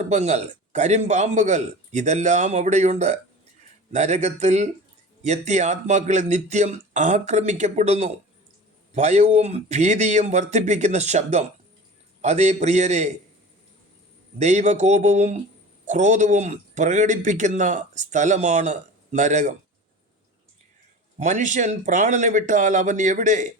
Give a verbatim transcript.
സർപ്പങ്ങൾ, കരിമ്പാമ്പുകൾ ഇതെല്ലാം അവിടെയുണ്ട്. നരകത്തിൽ എത്തിയ ആത്മാക്കളെ നിത്യം ആക്രമിക്കപ്പെടുന്നു. ഭയവും ഭീതിയും വർദ്ധിപ്പിക്കുന്ന ശബ്ദം. അതേ പ്രിയരെ, ദൈവകോപവും ക്രോധവും പ്രകടിപ്പിക്കുന്ന സ്ഥലമാണ് നരകം. മനുഷ്യൻ പ്രാണനെ വിട്ടാൽ അവൻ എവിടെ?